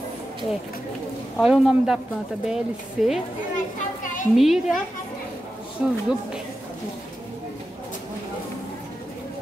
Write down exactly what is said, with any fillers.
É. Olha o nome da planta, B L C Mira Suzuki.